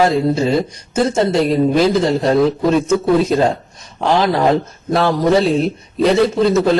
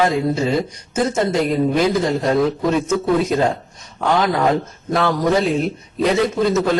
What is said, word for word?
என்று திருத்தந்தையின் வேண்டுதல்கள் குறித்து கூறுகிறார். ஆனால் நாம் முதலில் எதை புரிந்து கொள்ள